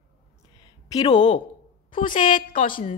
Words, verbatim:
비록 푸세의 것인데